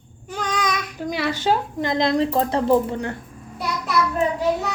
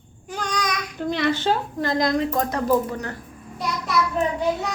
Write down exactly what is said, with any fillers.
তুমি আসো, নাহলে আমি কথা বলবো না।